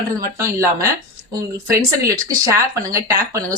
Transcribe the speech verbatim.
பண்றது மட்டும் இல்லாம உங்க ஃப்ரெண்ட்ஸ் அண்ட் ரிலேட்டிவ்ஸ்க்கு ஷேர் பண்ணுங்க, டேக் பண்ணுங்க.